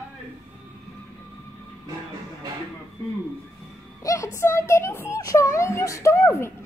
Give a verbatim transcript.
Now it's time to get my food. Yeah, it's not getting food, Charlie. You're starving.